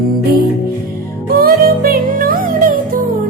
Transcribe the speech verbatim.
ஒரு பெண்ணோடு